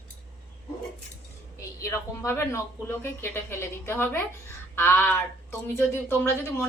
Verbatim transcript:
এই এরকম ভাবে নখগুলোকে কেটে ফেলে দিতে হবে। আর তুমি যদি তোমরা যদি